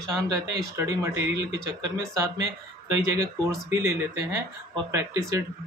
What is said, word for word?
परेशान रहते हैं स्टडी मटेरियल के चक्कर में, साथ में कई जगह कोर्स भी ले लेते हैं और प्रैक्टिस सेट